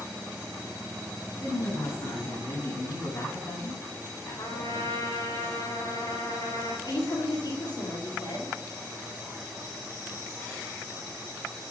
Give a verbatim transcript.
Can you tell me the deepest one you said?